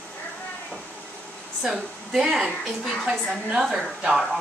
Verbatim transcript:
So then, if we place another dot on